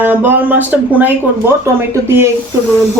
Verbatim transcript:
বল মাছটা ভুনাই করব টমেটো দিয়ে একটু